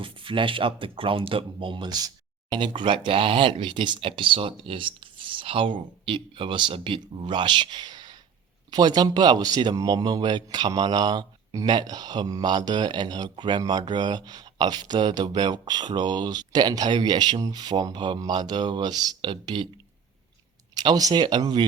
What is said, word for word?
to flesh up the grounded moments. And the gripe that I had with this episode is how it was a bit rushed. For example, I would say the moment where Kamala met her mother and her grandmother after the well closed. The entire reaction from her mother was a bit, I would say, unrealistic.